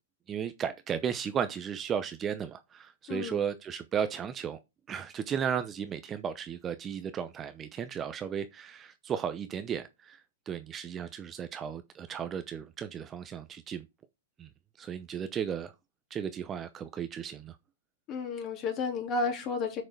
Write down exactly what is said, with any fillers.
因为改改变习惯其实需要时间的嘛，所以嗯。说就是不要强求，就尽量让自己每天保持一个积极的状态，每天只要稍微做好一点点，对，你实际上就是在朝呃，朝着这种正确的方向去进步。嗯，所以你觉得这个这个计划可不可以执行呢？嗯，我觉得您刚才说的这